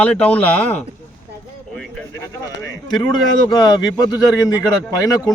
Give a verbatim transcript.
Town లా తిరుగుడు కాదు, ఒక విపత్తు జరిగింది ఇక్కడ పైన.